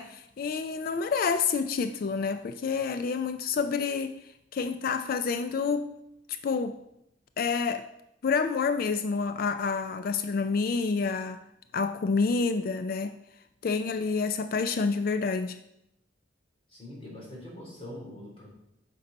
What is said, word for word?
E não merece o título, né? Porque ali é muito sobre quem tá fazendo, tipo, é, por amor mesmo, a, a gastronomia, a comida, né? Tem ali essa paixão de verdade. Sim, tem bastante emoção no luto.